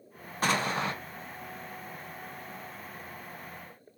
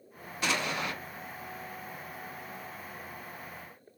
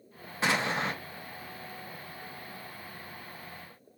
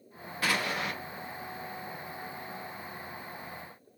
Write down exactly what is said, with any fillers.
(no speech)